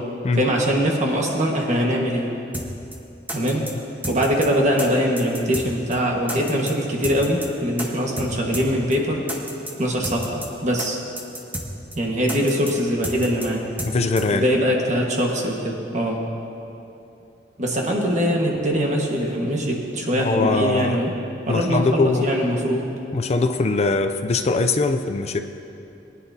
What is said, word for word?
فاهم؟ عشان نفهم اصلا احنا هنعمل ايه. تمام. وبعد كده بدأنا بقى الامبلمنتيشن بتاع، واجهتنا مشاكل كتير قوي لان احنا اصلا شغالين من بيبر اتناشر صفحة بس، يعني هي دي الريسورسز الوحيدة اللي معانا، مفيش غيرها ده يبقى اجتهاد شخصي كده. اه بس الحمد لله يعني الدنيا ماشية مشيت شوية حلوين يعني، قربنا نخلص يعني المفروض. مش عندك في ال في الديجيتال اي سي ولا في الماشين؟